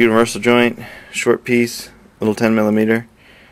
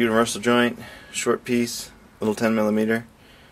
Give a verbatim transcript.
Universal joint, short piece, little ten millimeter.